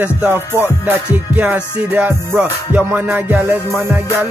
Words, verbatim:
The fuck that you can't see that, bro. Yo, man, a gal is man, a gal.